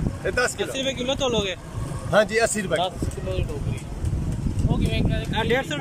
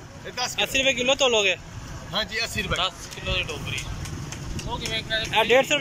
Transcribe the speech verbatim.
दस अस्सी रुपए किलो तो लोगे? हाँ जी अस्सी रुपए दस किलो की टोकरी। डेढ़ सौ